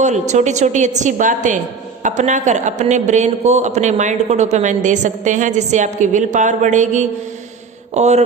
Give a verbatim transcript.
बोल छोटी छोटी अच्छी बातें अपना कर अपने ब्रेन को, अपने माइंड को डोपामाइन दे सकते हैं, जिससे आपकी विल पावर बढ़ेगी और